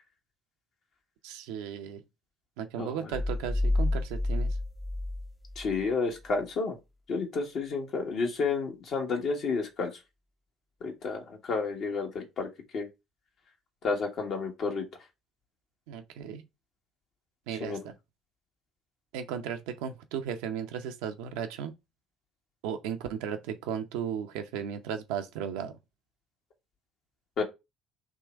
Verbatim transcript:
Sí. No, que en Ah, Bogotá bueno. toca así con calcetines. Sí, o descalzo. Yo ahorita estoy sin... ca- Yo estoy en sandalias y descalzo. Ahorita acabé de llegar del parque que estaba sacando a mi perrito. Ok. Sí, Mira me... esta. Encontrarte con tu jefe mientras estás borracho o encontrarte con tu jefe mientras vas drogado.